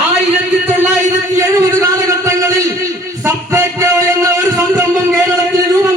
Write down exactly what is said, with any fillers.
ആയിരത്തി തൊള്ളായിരത്തി എഴുപത് കാലഘട്ടങ്ങളിൽ സപ്ലൈകോ എന്ന ഒരു സംരംഭം കേരളത്തിൽ രൂപം